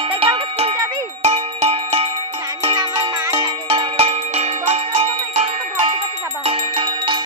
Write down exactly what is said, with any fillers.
তাই কালকে স্কুল যাবি? জানি না, আমার মা জানে। দশটার সময় এখানে তো ঘর থেকে যাবা হবে।